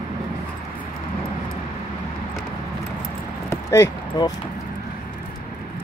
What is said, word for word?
Ey, hör auf.